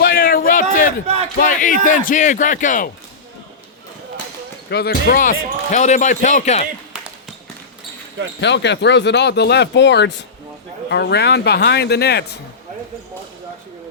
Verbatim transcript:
Fight interrupted back, back, by back, Ethan Giangreco. Goes across, held in by Pelka. Pelka throws it off the left boards, around behind the net.